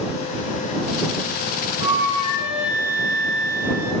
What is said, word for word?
(no speech)